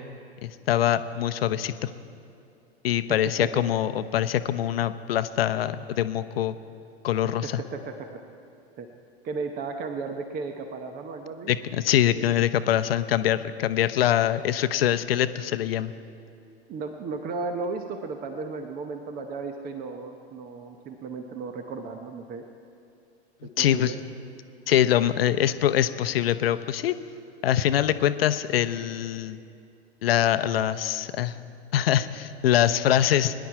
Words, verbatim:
estaba muy suavecito y parecía como, o parecía como una plasta de moco color rosa. Que necesitaba cambiar de que de caparazón o algo así. De, sí, de, de caparazón, cambiar, cambiar la, su exoesqueleto se le llama. No, no creo haberlo visto, pero tal vez en algún momento lo haya visto y no, no simplemente no recordaba, no sé. Sí, pues sí, lo, es, es posible, pero pues sí, al final de cuentas el, la, las, las frases